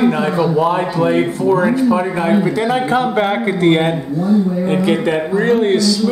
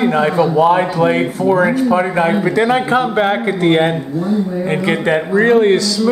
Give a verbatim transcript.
knife, a wide blade, four inch putty knife, but then I come back at the end and get that really smooth